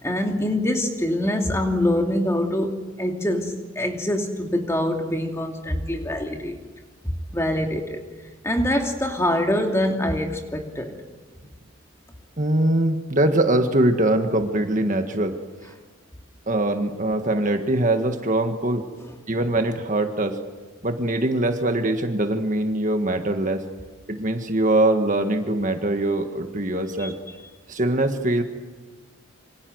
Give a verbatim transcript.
And in this stillness, I'm learning how to adjust, exist without being constantly validated. Validated, and that's the harder than I expected. Mm, that's us to return completely natural. Uh, uh, familiarity has a strong pull, even when it hurts us. But needing less validation doesn't mean you matter less. It means you are learning to matter you to yourself. Stillness feels